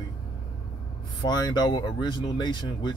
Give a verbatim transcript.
find our original nation, which